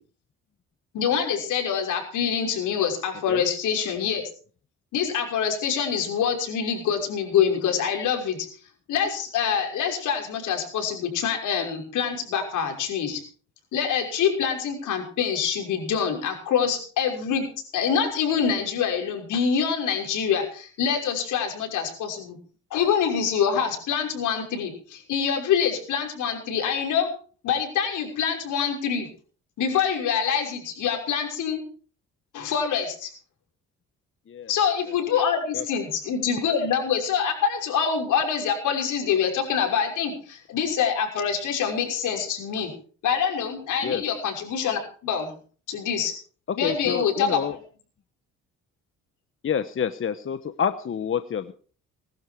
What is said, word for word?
The one they said was appealing to me was Okay. afforestation. Yes, this afforestation is what really got me going because I love it. Let's uh let's try as much as possible try um plant back our trees. Let um tree planting campaigns should be done across every, um not even Nigeria alone, beyond Nigeria. Let us try as much as possible. Even if it's in your house, plant one tree. In your village, plant one tree. And you know, by the time you plant one tree, before you realize it, you are planting forest. Yes, So if we do all these that's true. things, it will go a long way. So according to all all those their policies they were talking about, I think this uh, afforestation makes sense to me. But I don't know. I need Yes. your contribution well to this. Okay, Maybe we so will you talk about. know, yes, yes, yes. So to add to what you have